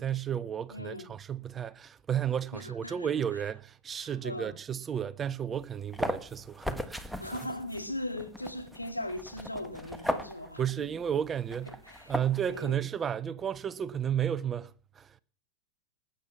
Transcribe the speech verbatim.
但是我可能尝试不太不太能够尝试。我周围有人是这个吃素的，但是我肯定不能吃素。你是就是偏向于吃肉的？不是，因为我感觉，呃，对，可能是吧，就光吃素可能没有什么